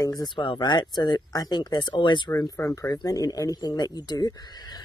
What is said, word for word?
things as well, right? So that I think there's always room for improvement in anything that you do.